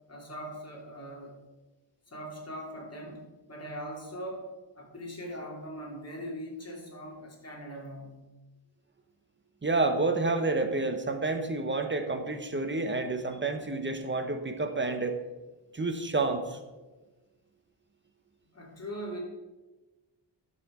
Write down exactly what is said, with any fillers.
uh, soft uh, soft stuff for them. But I also appreciate album and where each song standard alone. Yeah, both have their appeal. Sometimes you want a complete story, and sometimes you just want to pick up and choose songs. Uh, true,